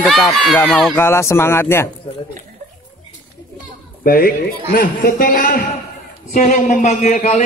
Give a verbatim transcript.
Tetap nggak mau kalah semangatnya. Baik, nah setelah Sulung memanggil kalian